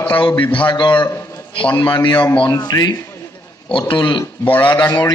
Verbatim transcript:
বিভাগৰ সন্মানীয় মন্ত্ৰী অতুল বৰা ডাঙৰীয়া